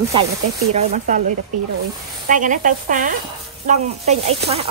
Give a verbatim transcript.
chạy một cái pi rồi mà sao lôi tập pi rồi tay cái này tao phá đong tình ấy khóa